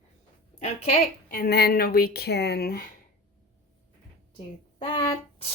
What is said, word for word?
Okay, and then we can do that.